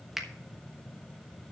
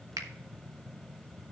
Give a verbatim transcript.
(no speech)